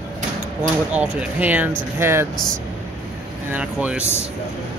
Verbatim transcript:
along with alternate hands and heads, and then of course